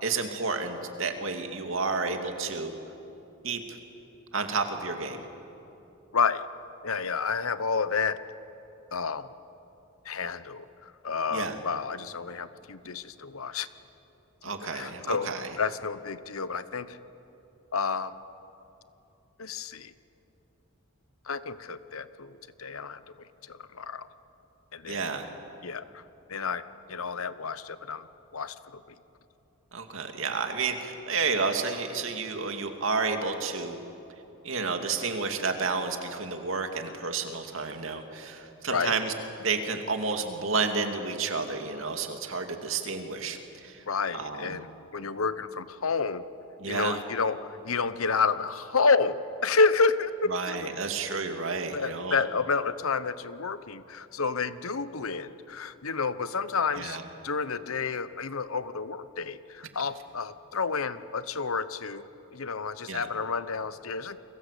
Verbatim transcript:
is important. That way you are able to keep on top of your game. Right. Yeah, yeah. I have all of that um, handled. Uh, yeah. Wow, I just only have a few dishes to wash. Okay, so okay. That's no big deal, but I think, um, let's see. I can cook that food today. I don't have to wait until tomorrow. And then, yeah. Yeah. Then I get all that washed up and I'm washed for the week. Okay, yeah. I mean, there you go. So you, so you, you are able to, you know, distinguish that balance between the work and the personal time now. Sometimes right. they can almost blend into each other, you know, so it's hard to distinguish. Right, um, and when you're working from home, you yeah. know, you don't you don't get out of the home. Right, that's true. You're right. That, you know? that amount of time that you're working, so they do blend, you know. But sometimes yeah. during the day, even over the work day, I'll uh, throw in a chore or two. You know, I just yeah. happen to run downstairs.